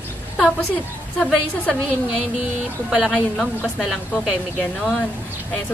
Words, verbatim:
Tapos sabay sasabihin niya, hindi po pala ngayon ma'am, bukas na lang po, kaya may ganon. Ayan, so